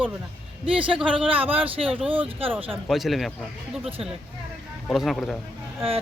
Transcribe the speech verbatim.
করবে না দিয়ে সে ঘরে ঘরে আবার সে রোজকার অশান্তি। কয় ছেলে মেয়ে আপনার? দুটো ছেলে। পড়াশোনা করে